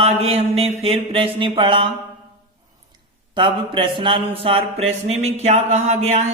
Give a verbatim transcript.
आगे हमने फिर प्रश्न पढ़ा, तब प्रश्नानुसार प्रश्न में क्या कहा गया है।